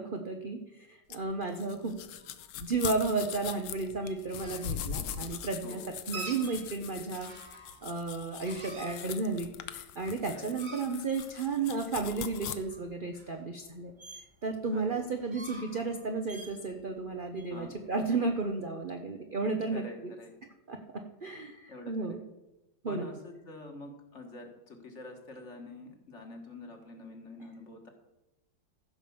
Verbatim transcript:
होतं की माझा खूप जीवाभावाचा लहानपणीचा मित्र मला भेटला आणि प्रज्ञासारखी नवीन मैत्रीण माझ्या आयुष्यात ॲड झाली आणि त्याच्यानंतर आमचे छान फॅमिली रिलेशन्स वगैरे एस्टॅब्लिश झाले. तर तुम्हाला असं कधी चुकीच्या रस्त्यानं जायचं असेल तर तुम्हाला आधी देवाची प्रार्थना करून जावं लागेल, एवढं तर नक्कीच. एवढं हो खरं. हो पण ना. असंच अ, मग अ, जर चुकीच्या रस्त्याला जाणे जाण्यातून जर आपले नवीन नवीन अनुभव